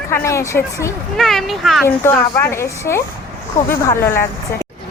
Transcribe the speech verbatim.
এখানে এসেছি না এমনি, কিন্তু আবার এসে খুবই ভালো লাগছে।